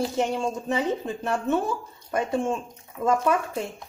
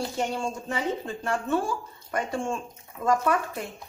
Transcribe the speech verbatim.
Они могут налипнуть на дно, поэтому лопаткой